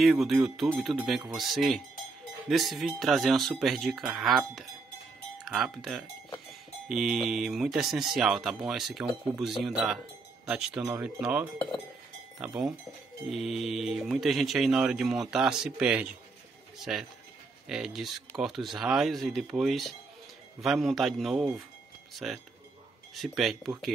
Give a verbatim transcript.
Amigo do YouTube, tudo bem com você? Nesse vídeo trazer uma super dica rápida, rápida e muito essencial, tá bom? Esse aqui é um cubozinho da, da Titan noventa e nove, tá bom? E muita gente aí na hora de montar se perde, certo? É, corta os raios e depois vai montar de novo, certo? Se perde, por quê?